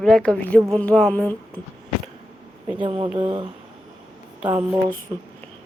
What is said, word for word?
Bir dakika, video bunu almayı unuttum. Video modu tam bu olsun.